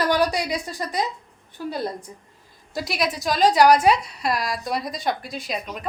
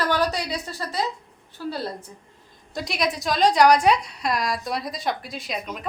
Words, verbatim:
বলো তো এই ড্রেসটার সাথে সুন্দর লাগছে। তো ঠিক আছে চলো যাওয়া যাক, তোমার সাথে সব কিছু শেয়ার করবো।